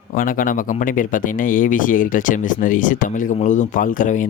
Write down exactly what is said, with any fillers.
வணக்கம். நம்ம கம்பெனி பேர் பார்த்தீங்கன்னா ஏபிசி அக்ரிகல்ச்சர் மிஷினரிஸ். தமிழகம் முழுவதும் பால் கறவை